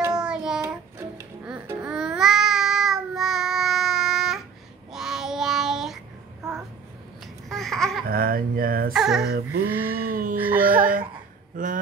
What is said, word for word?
Hanya sebuah